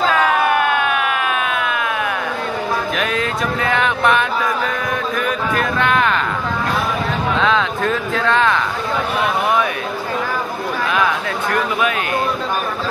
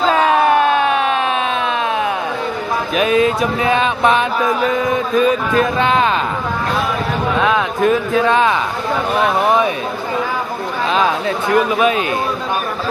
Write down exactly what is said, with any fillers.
ជ័យជំនះបានទៅលើធឿនធីរាអាធឿនធីរាហើយអានេះឈឿនល្បី